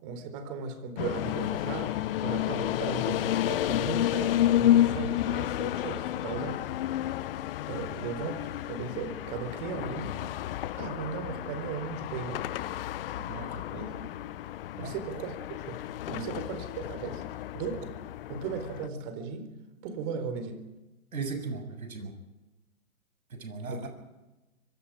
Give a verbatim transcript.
On ne sait pas comment est-ce qu'on peut rentrer ça. Le vent, quand on écrit, on dit ah, maintenant pour reparler au nom du pays. On sait pourquoi c'est quelque chose. On sait pourquoi c'est quelque chose. Donc, on peut mettre en place des stratégies pour pouvoir y remédier. Exactement, effectivement. Effectivement, là, là.